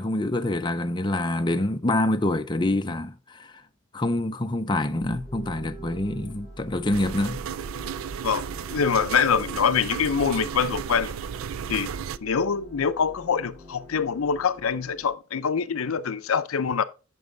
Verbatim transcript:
không giữ cơ thể là gần như là đến ba mươi tuổi trở đi là không không không tải nữa, không tải được với trận đấu chuyên nghiệp nữa. Vâng, nhưng mà nãy giờ mình nói về những cái môn mình quen thuộc quen thì nếu nếu có cơ hội được học thêm một môn khác thì anh sẽ chọn, anh có nghĩ đến là từng sẽ học thêm môn nào?